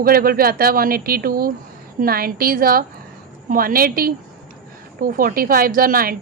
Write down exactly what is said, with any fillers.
table पे आता है वन एटी, टू नाइन्टी ज़ा one eighty, to forty five ज़ा नाइन्टी,